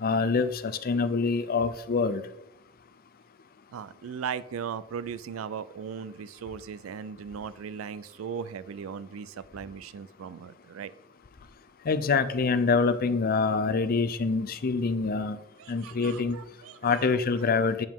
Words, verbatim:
uh, live sustainably off world. Uh, like uh, producing our own resources and not relying so heavily on resupply missions from Earth, right? Exactly, and developing uh, radiation shielding uh, and creating artificial gravity